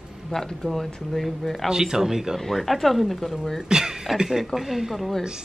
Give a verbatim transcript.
about to go into labor. I was she told me to go to work. I told him to go to work. I said, go ahead and go to work.